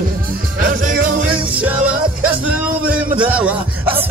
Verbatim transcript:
Każdego bym chciała, każdemu bym dała.